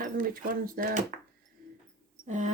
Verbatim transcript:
Which one's there? Uh,